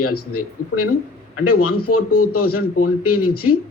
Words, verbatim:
చేయాల్సిందే. ఇప్పుడు నేను అంటే one four two thousand twenty నుంచి